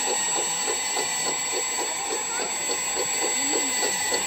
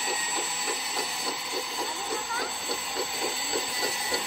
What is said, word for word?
(no speech)